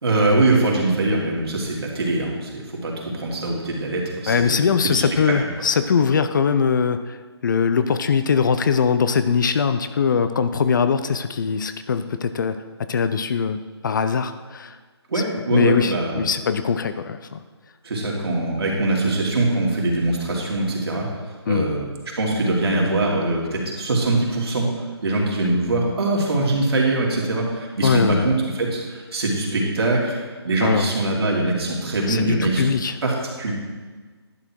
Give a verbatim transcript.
Heu, oui, enfin, j'ai une faillure, mais bon, ça, c'est de la télé, hein. C'est faut pas trop prendre ça au pied de la lettre. Ouais, mais c'est C'est bien parce que c'est du ça peut spectacle. ça peut ouvrir quand même, heu, le l'opportunité de rentrer dans dans cette niche-là un petit peu, heu, comme premier abord, tu sais, ceux qui ceux qui peuvent peut-être, heu, atterrir dessus, heu, par hasard. Ouais, C ouais, mais ouais, oui, oui, bah, c'est pas du concret, quoi, ouais, enfin. c'est ça, quand avec mon association, quand on fait des démonstrations et cetera, Mmh. heu, je pense qu'il doit bien y avoir, heu, peut-être soixante-dix des gens qui viennent nous voir: «Oh, Forged in Fire» et cetera. Ils se Ouais, rendent pas ouais. compte qu'en fait, c'est du spectacle. Les gens qui Ah, sont là-bas, il y en a qui sont très bons, c'est il y du en a tout qui sont public. particuliers.